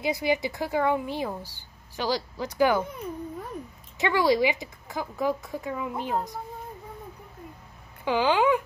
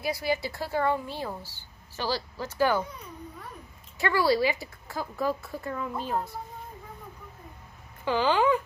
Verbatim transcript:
I guess we have to cook our own meals. So let, let's go. Kimberly, we have to co go cook our own meals. Huh?